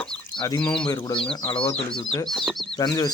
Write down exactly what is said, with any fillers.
அதிகமாகவும் போயிடக்கூடாதுங்க. அளவாக தெளிச்சு விட்டு பிறந்து